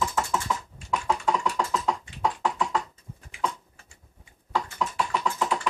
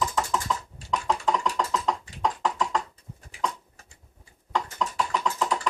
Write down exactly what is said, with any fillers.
(no speech)